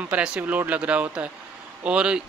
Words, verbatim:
compressive load लग रहा होता है और